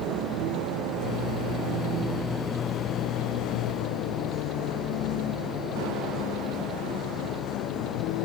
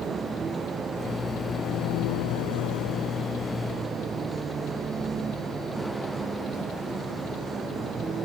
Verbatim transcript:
(no speech)